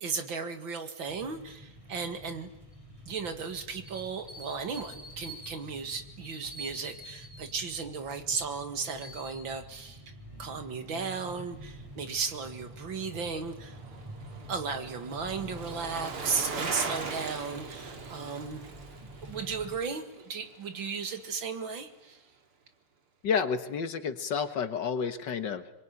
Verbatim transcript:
is a very real thing, and and you know those people. Well, anyone can can use use music, but choosing the right songs that are going to calm you down, maybe slow your breathing, allow your mind to relax and slow down. Um, would you agree? Do you, would you use it the same way? Yeah, with music itself, I've always kind of